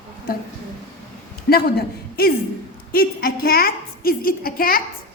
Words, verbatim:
طيب ناخد ده. is it a cat is it a cat